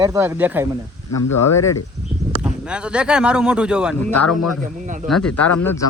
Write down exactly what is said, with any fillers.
તો એક દેખાય મને આમ જો હવે રેડી મેં તો દેખાય મારું મોઢું જોવાનું તારું મોઢું નથી તારામ નથી